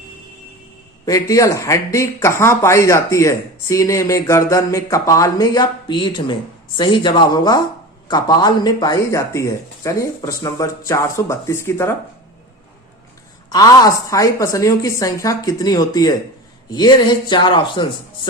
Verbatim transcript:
पेटियल हड्डी कहाँ पाई जाती है? सीने में, गर्दन में, कपाल में या पीठ में? सही जवाब होगा कपाल में पाई जाती है। चलिए प्रश्न नंबर चार सौ बत्तीस की तरफ। अस्थायी पसलियों की संख्या कितनी होती है? ये रहे चार ऑप्शंस।